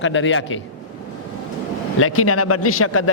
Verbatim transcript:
kadari yake, lakini anabadilisha kadari